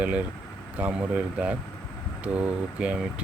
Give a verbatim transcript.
কামড়ের দাগ, তো ওকে আমি